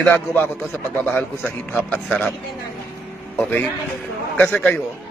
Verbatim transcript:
Ginagawa ko to sa pagmamahal ko sa hip-hop at sarap. Okay? Kasi kayo,